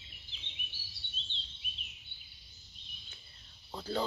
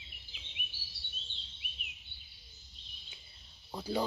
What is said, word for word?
עוד לא